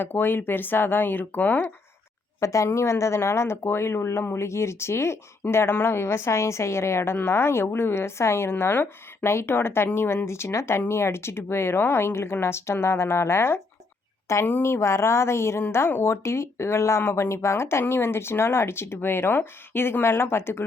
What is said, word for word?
கோயில் பெருசாக தான் இருக்கும். இப்போ தண்ணி வந்ததுனால அந்த கோயில் உள்ளே முழுகிருச்சு. இந்த இடமெல்லாம் விவசாயம் செய்கிற இடம்தான். எவ்வளோ விவசாயம் இருந்தாலும் நைட்டோட தண்ணி வந்துச்சுன்னா தண்ணி அடிச்சுட்டு போயிடும், அவங்களுக்கு நஷ்டம்தான். அதனால் தண்ணி வராத இருந்தால் ஓட்டி வெள்ளாமல் பண்ணிப்பாங்க, தண்ணி வந்துடுச்சுனாலும் அடிச்சுட்டு போயிடும். இதுக்கு மேலாம் பத்து கிலோ